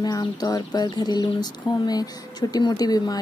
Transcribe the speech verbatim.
आमतौर पर घरेलू नुस्खों में छोटी मोटी बीमारी